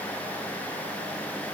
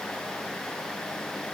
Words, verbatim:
(no speech)